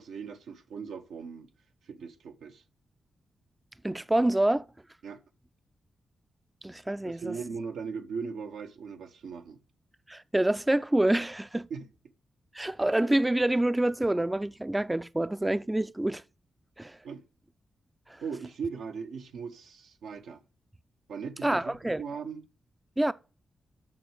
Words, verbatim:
sehen, dass du ein Sponsor vom Fitnessclub bist. Ein Sponsor? Ja. Ich weiß nicht, dass ist du das... jeden Monat deine Gebühren überweist, ohne was zu machen. Ja, das wäre cool. Aber dann fehlt mir wieder die Motivation, dann mache ich gar keinen Sport. Das ist eigentlich nicht gut. Und, oh, ich sehe gerade, ich muss weiter. War nett, dich Ah, okay. zu haben. Ja,